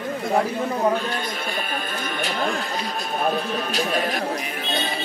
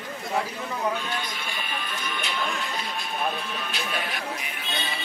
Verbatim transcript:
गाड़ी में ना